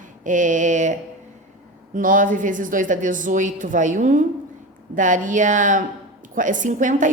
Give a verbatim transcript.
É, nove vezes dois dá dezoito, vai um, daria cinquenta e